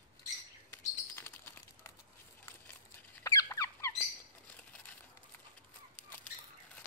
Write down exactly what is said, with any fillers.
(no speech)